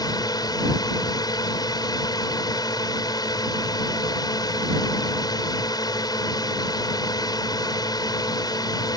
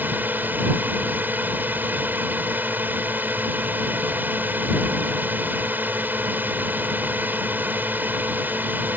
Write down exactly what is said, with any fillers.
(no speech)